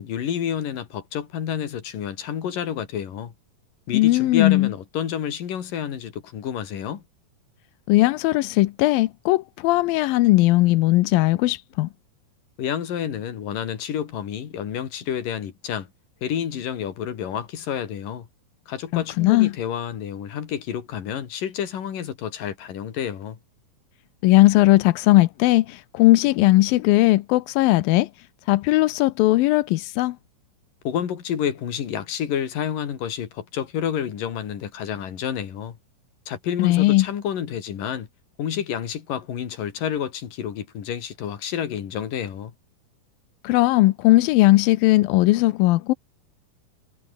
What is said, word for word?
윤리위원회나 법적 판단에서 중요한 참고 자료가 돼요. 미리 준비하려면 음, 어떤 점을 신경 써야 하는지도 궁금하세요? 의향서를 쓸 때 꼭 포함해야 하는 내용이 뭔지 알고 싶어. 의향서에는 원하는 치료 범위, 연명 치료에 대한 입장, 대리인 지정 여부를 명확히 써야 돼요. 가족과 충분히 그렇구나. 대화한 내용을 함께 기록하면 실제 상황에서 더 잘 반영돼요. 의향서를 작성할 때 공식 양식을 꼭 써야 돼. 자필로 써도 효력이 있어? 보건복지부의 공식 약식을 사용하는 것이 법적 효력을 인정받는 데 가장 안전해요. 자필 문서도 그래. 참고는 되지만 공식 양식과 공인 절차를 거친 기록이 분쟁 시 더 확실하게 인정돼요. 그럼 공식 양식은 어디서 구하고